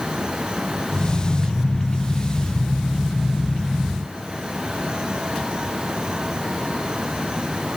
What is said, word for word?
(no speech)